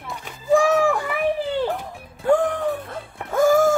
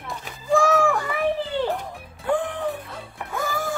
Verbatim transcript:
Whoa, Heidi!